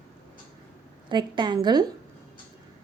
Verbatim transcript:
rectangle,